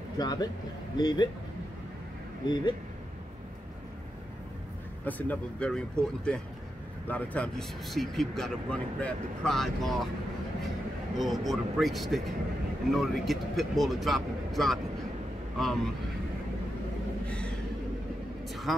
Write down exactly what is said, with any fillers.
Drop it, leave it, leave it. That's another very important thing. A lot of times you see people got to run and grab the pry bar or, or the brake stick in order to get the pit bull to drop it. Drop it. Um, time